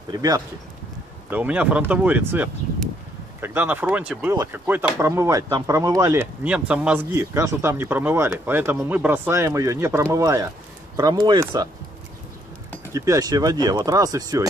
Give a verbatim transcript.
Ребятки, да у меня фронтовой рецепт. Когда на фронте было, какой там промывать? Там промывали немцам мозги, кашу там не промывали. Поэтому мы бросаем ее, не промывая. Промоется в кипящей воде. Вот раз и все.